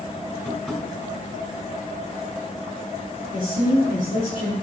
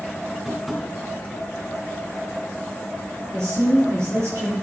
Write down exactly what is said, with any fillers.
As soon as the street